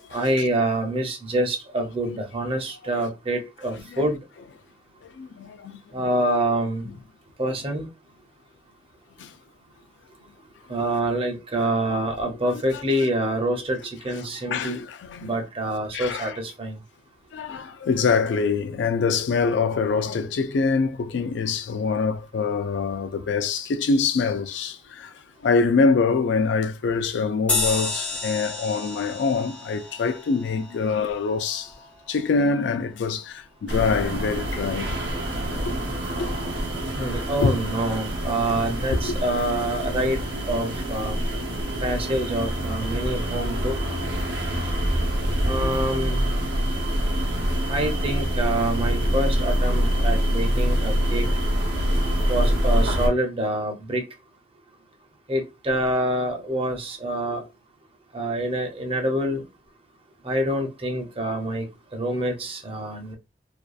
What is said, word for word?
I uh, miss just a good, honest uh, plate of food. Um, person, uh, like uh, a perfectly uh, roasted chicken, simple but uh, so satisfying. Exactly, and the smell of a roasted chicken cooking is one of uh, the best kitchen smells. I remember when I first uh, moved out and on my own, I tried to make uh, roast chicken and it was dry, very dry. Hmm, oh no, uh, that's a rite of uh, passage of uh, many home cook. Um, I think uh, my first attempt at making a cake was a solid uh, brick. It uh, was uh, uh, ina- inedible. I don't think uh, my roommates uh,